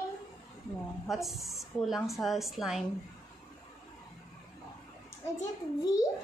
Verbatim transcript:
What's kulang sa slime? Is it V?